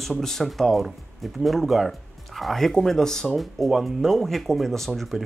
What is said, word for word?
sobre o Centauro. Em primeiro lugar, a recomendação ou a não recomendação de perfil